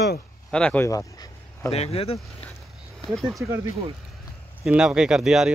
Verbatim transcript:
अरे कोई बात देख ले तो कर दी कौन इन्ना कई कर दिया।